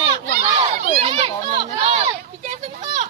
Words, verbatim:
พี่เจซึ่งพ่อ